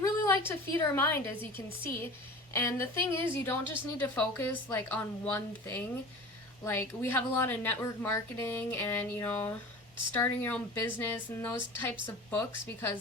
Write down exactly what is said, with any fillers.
really like to feed our mind, as you can see. And the thing is, you don't just need to focus like on one thing. Like, we have a lot of network marketing and, you know, starting your own business and those types of books, because